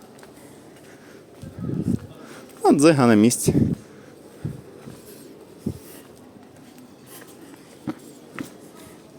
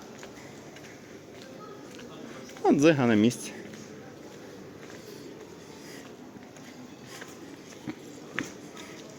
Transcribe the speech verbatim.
От дзига на місці.